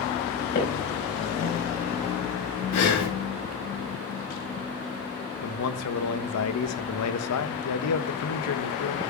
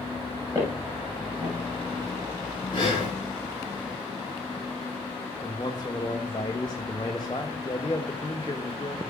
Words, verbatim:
Once our little anxieties have been laid aside, the idea of becoming driven